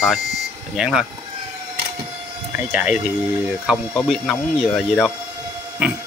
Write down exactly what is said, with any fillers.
Thôi nhãn thôi, máy chạy thì không có biết nóng giờ gì đâu.